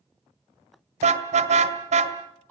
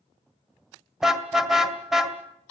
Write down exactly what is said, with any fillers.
(no speech)